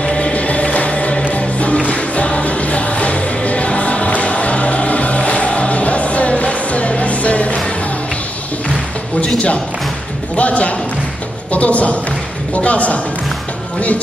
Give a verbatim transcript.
おじいちゃん、おばあちゃん、お父さん、お母さん、お兄ちゃん。